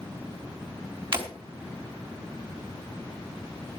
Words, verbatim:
(no speech)